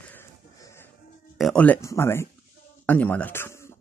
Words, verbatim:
Eh, le... Vabbè, andiamo ad altro.